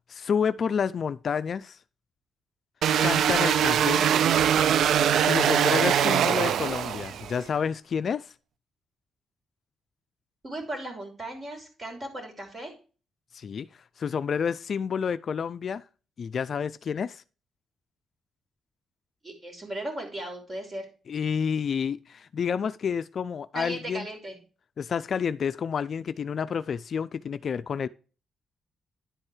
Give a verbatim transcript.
Sube por las montañas, canta en el cielo y recorre el símbolo de Colombia. ¿Ya sabes quién es? Sube por las montañas, canta por el café. Sí, su sombrero es símbolo de Colombia y ¿ya sabes quién es? Y el sombrero volteado, puede ser. Y digamos que es como Caliente, alguien, caliente. estás caliente, es como alguien que tiene una profesión que tiene que ver con el